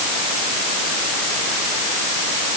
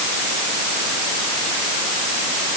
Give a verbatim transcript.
(no speech)